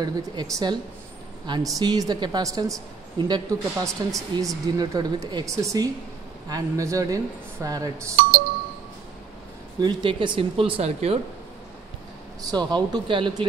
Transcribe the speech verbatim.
with X L, and C is the capacitance. Inductive capacitance is denoted with X C and measured in farads. We will take a simple circuit. So how to calculate